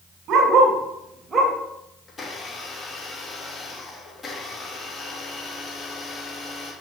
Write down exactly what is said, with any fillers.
(no speech)